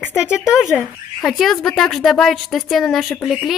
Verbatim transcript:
Кстати, тоже. Хотелось бы также добавить, что стены нашей поликлиники